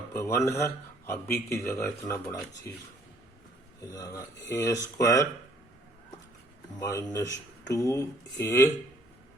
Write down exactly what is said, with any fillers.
पे वन है और बी की जगह इतना बड़ा चीज हो जाएगा ए स्क्वायर माइनस टू ए